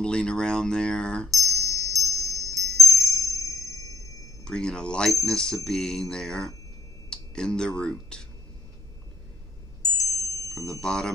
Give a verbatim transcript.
Lean around there. Bringing a lightness of being there in the root. From the bottom